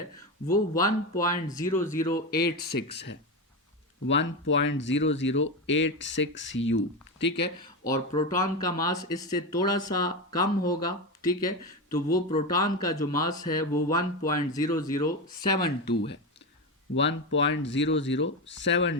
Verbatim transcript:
वो one point zero zero eight six है, one point zero zero eight six you, ठीक है। और प्रोटॉन का मास इससे थोड़ा सा कम होगा, ठीक है, तो वो प्रोटॉन का जो मास है वो one point zero zero seven to है, one point zero zero seven